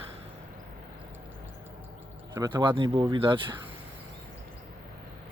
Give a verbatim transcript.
żeby to ładniej było widać.